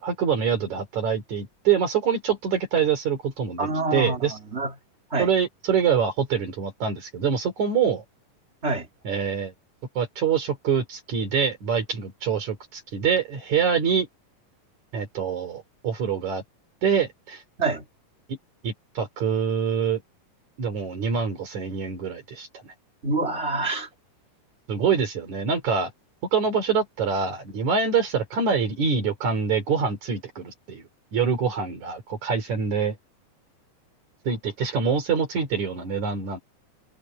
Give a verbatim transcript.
白馬の宿で働いていて、まあ、そこにちょっとだけ滞在することもできて、です、はい、それ、それ以外はホテルに泊まったんですけど、でもそこも、はい。えー、そこは朝食付きで、バイキング朝食付きで、部屋に、えっと、お風呂があって、はい。い一泊でもにまんごせんえんぐらいでしたね。うわー。すごいですよね。なんか、他の場所だったら、にまんえん出したらかなりいい旅館でご飯ついてくるっていう。夜ご飯が、こう、海鮮でついてきて、しかも温泉もついてるような値段なん